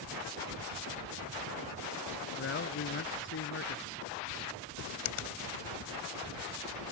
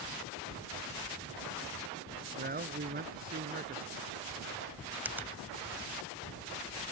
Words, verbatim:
Well, we went to see Marcus.